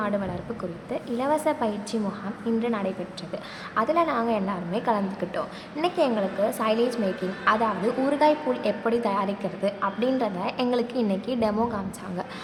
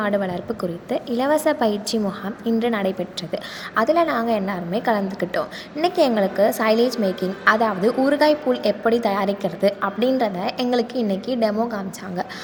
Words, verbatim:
ஆடு வளர்ப்பு குறித்து இலவச பயிற்சி முகாம் இன்று நடைபெற்றது. அதில் நாங்கள் எல்லாருமே கலந்துக்கிட்டோம். இன்றைக்கி எங்களுக்கு சைலேஜ் மேக்கிங், அதாவது ஊறுகாய் பூல் எப்படி தயாரிக்கிறது அப்படின்றத எங்களுக்கு இன்றைக்கி டெமோ காமிச்சாங்க.